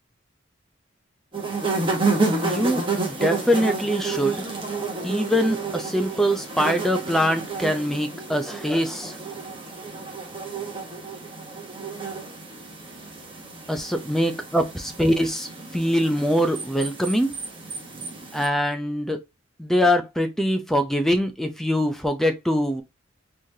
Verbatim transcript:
You definitely should. Even a simple spider plant can make a space, a s- make a space feel more welcoming, and they are pretty forgiving if you forget to